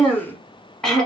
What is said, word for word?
(no speech)